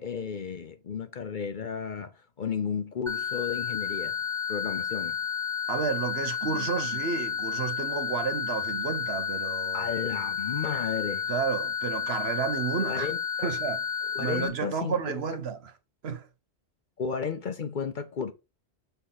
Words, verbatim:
eh, una carrera o ningún curso de ingeniería, programación. A ver, lo que es cursos, sí, cursos tengo cuarenta o cincuenta, pero... A la madre. Claro, pero carrera ninguna. cuarenta, o sea, me lo he hecho todo por mi cuenta. cuarenta, cincuenta cursos.